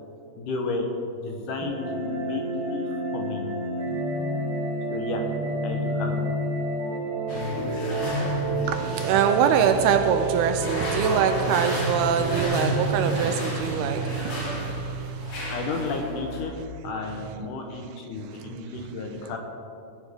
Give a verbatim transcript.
They were designed mainly for me. So yeah, I do have. And what are your type of dresses? Do you like casual? Do you like what kind of dresses do you like? I don't like naked. I'm more into the individual cut.